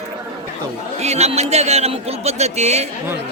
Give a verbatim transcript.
ಈ ನಮ್ಮ ಮಂದ್ಯಾಗ ನಮ್ಮ ಕುಲ ಪದ್ಧತಿ